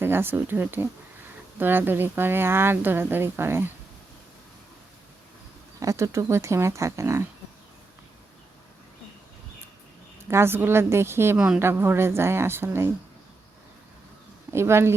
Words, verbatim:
গাছে গাছে উঠে উঠে দৌড়াদৌড়ি করে আর দৌড়াদৌড়ি করে, এতটুকু থেমে থাকে না। গাছগুলো দেখে মনটা ভরে যায় আসলেই। এবার